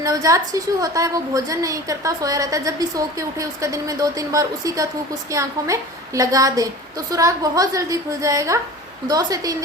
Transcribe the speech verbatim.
नवजात शिशु होता है वो भोजन नहीं करता, सोया रहता है। जब भी सो के उठे उसका दिन में दो तीन बार उसी का थूक उसकी आंखों में लगा दे तो सुराख बहुत जल्दी खुल जाएगा। दो से तीन